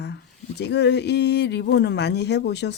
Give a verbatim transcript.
이제 이거 이 리본은 많이 해보셨어요.